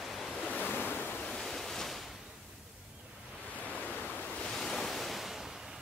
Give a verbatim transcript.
(no speech)